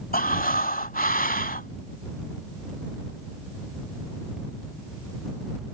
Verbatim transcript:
(no speech)